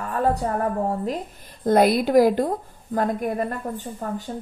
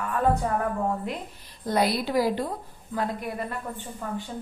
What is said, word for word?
చాలా చాలా బాగుంది. లైట్ వెయిట్, మనకి ఏదన్నా కొంచెం ఫంక్షన్